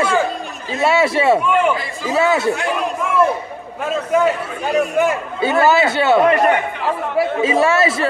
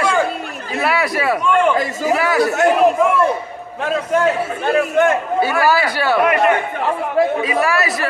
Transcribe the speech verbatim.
Elijah! Elijah! Matter of fact, matter of fact. Elijah! Elijah!